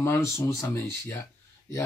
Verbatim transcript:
Manson Samenshia.